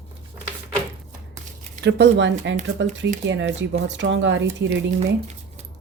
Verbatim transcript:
Triple one and triple three की energy बहुत strong आ रही थी रीडिंग में।